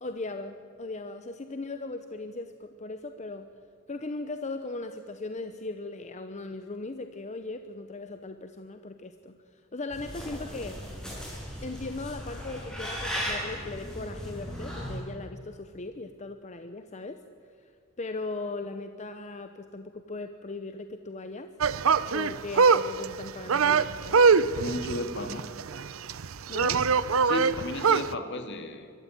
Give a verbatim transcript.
odiaba, odiaba. O sea, sí he tenido como experiencias por eso, pero creo que nunca he estado como en la situación de decirle a uno de mis roomies de que, oye, pues no traigas a tal persona porque esto. O sea, la neta siento que entiendo la parte de que quiera protegerle y que le dé coraje verte, porque ella la ha visto sufrir y ha estado para ella, ¿sabes? Pero la neta, pues tampoco puede prohibirle que tú vayas. Porque pues, están para ella. Ceremonial parade. Sí, también estoy de papas de